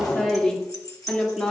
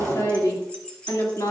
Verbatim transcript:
Society and of